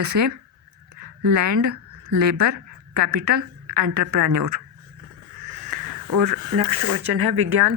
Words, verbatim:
जैसे land, labour, capital, entrepreneur. और next question है विज्ञान